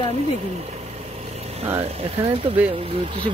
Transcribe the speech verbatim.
আমি দেখিনি। আর এখানে তো কিছু